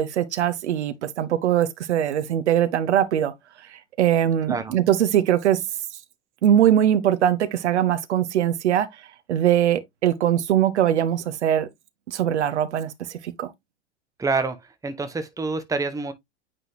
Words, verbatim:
desechas y, pues, tampoco es que se desintegre tan rápido. Em, Claro. entonces sí, creo que es muy, muy importante que se haga más conciencia del consumo que vayamos a hacer sobre la ropa en específico. Claro, entonces tú estarías muy